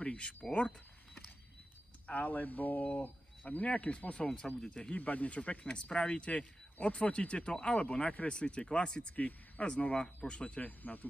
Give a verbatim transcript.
dobrý šport, alebo nejakým spôsobom sa budete hýbať, niečo pekné spravíte, odfotíte to alebo nakreslíte klasicky a znova pošlete na tú